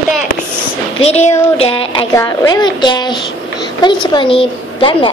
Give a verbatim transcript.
Next video that I got Rainbow Dash, but it's funny, blah blah.